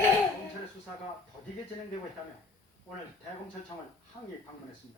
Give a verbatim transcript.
경찰 수사가 더디게 진행되고 있다며 오늘 대검찰청을 항의 방문했습니다.